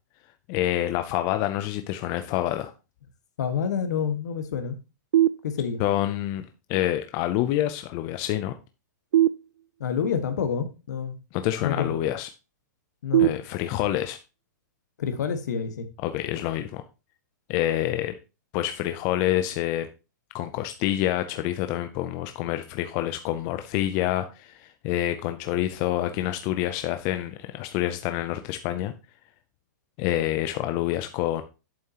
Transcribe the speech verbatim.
Eh, la fabada, no sé si te suena el fabada. Fabada no, no me suena. ¿Qué sería? Son eh, alubias, alubias sí, ¿no? Alubias tampoco. No, ¿No te no suena conozco. alubias? No. Eh, frijoles, Frijoles sí, ahí sí. ok, es lo mismo. Eh, pues frijoles eh, con costilla, chorizo, también podemos comer frijoles con morcilla, eh, con chorizo. Aquí en Asturias se hacen, Asturias está en el norte de España, eh, eso, alubias con,